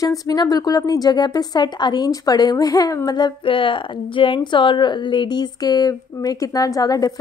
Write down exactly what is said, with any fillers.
questions भी ना बिल्कुल अपनी जगह पे सेट अरेंज पड़े हुए हैं, मतलब जेंट्स और लेडीज़ के में कितना ज़्यादा डिफरेंस